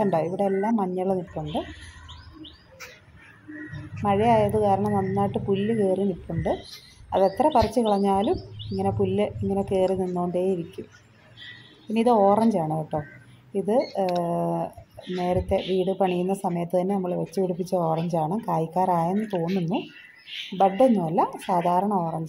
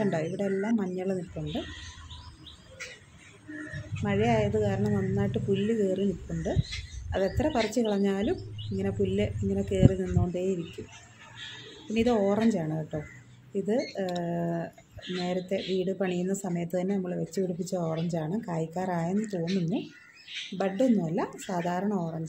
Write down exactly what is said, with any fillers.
കണ്ടോ ഇവിടെ എല്ലാം മഞ്ഞൾ നിൽപ്പുണ്ട്. മഴയായത് കാരണം നന്നായിട്ട് പുല്ല് കയറി നിൽപ്പുണ്ട്. അതെത്ര പറിച്ച് കളഞ്ഞാലും ഇങ്ങനെ പുല്ല് ഇങ്ങനെ കയറി നിന്നുകൊണ്ടേയിരിക്കും. പിന്നെ ഇത് ഓറഞ്ചാണ് കേട്ടോ. ഇത് നേരത്തെ വീട് പണിയുന്ന സമയത്ത് തന്നെ നമ്മൾ വെച്ച് പിടിപ്പിച്ച ഓറഞ്ചാണ്. കായ്ക്കാറായെന്ന് തോന്നുന്നു. ബഡൊന്നുമല്ല, സാധാരണ ഓറഞ്ച്.